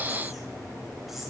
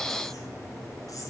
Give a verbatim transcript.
(no speech)